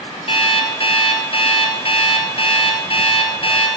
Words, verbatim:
(no speech)